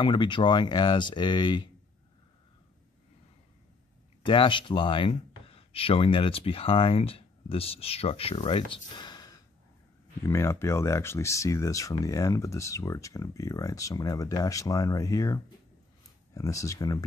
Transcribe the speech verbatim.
I'm going to be drawing as a dashed line, showing that it's behind this structure, right? You may not be able to actually see this from the end, but this is where it's going to be, right? So I'm going to have a dashed line right here, and this is going to be